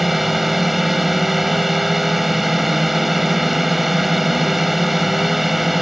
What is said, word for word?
(no speech)